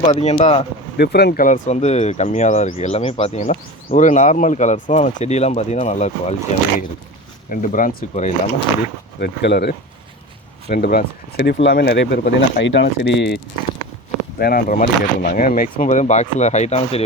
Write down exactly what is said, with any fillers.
பார்த்தீங்கன்னா different colours வந்து கம்மியாக தான் இருக்குது. எல்லாமே பார்த்தீங்கன்னா ஒரு நார்மல் கலர்ஸ் தான். அந்த செடியெல்லாம் பார்த்தீங்கன்னா நல்லா குவாலிட்டியாகவே இருக்குது. ரெண்டு பிரான்ச்சு குறை இல்லாமல் செடி ரெட் கலரு ரெண்டு பிரான்ச் செடி ஃபுல்லாமே நிறைய பேர் பார்த்தீங்கன்னா ஹைட்டான செடி வேணான்ற மாதிரி கேட்டிருந்தாங்க. மேக்ஸிமம் பார்த்தீங்கன்னா பாக்ஸில் ஹைட்டான செடி